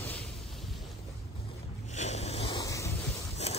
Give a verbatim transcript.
(no speech)